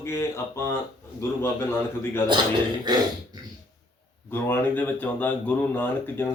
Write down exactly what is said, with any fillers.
ਕਿ ਆਪਾਂ ਗੁਰੂ ਬਾਬੇ ਨਾਨਕ ਦੀ ਗੱਲ ਕਰੀਏ ਜੀ, ਗੁਰਬਾਣੀ ਦੇ ਵਿੱਚ ਆਉਂਦਾ ਗੁਰੂ ਨਾਨਕ ਜਨ